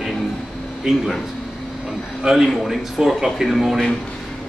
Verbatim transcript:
in England on early mornings, four o'clock in the morning,